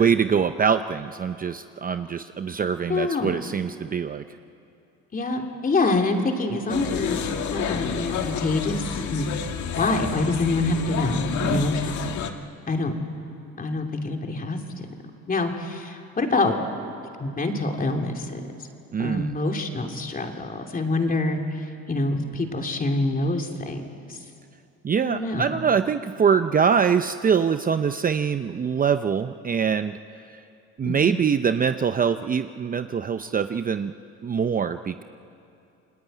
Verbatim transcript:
way to go about things. I'm just I'm just observing that's what it No. seems to be like. Yeah, yeah, and I'm thinking as long as you're not gonna be contagious, like, why? Why does anyone have to know? You know? I don't I don't think anybody has to know. Now, what about, like, mental illnesses or Mm. emotional struggles? I wonder, you know, with people sharing those things. I don't Yeah, I don't know. know. I think for guys, still, it's on the same level, and Mhm. maybe the mental health, e- mental health stuff even more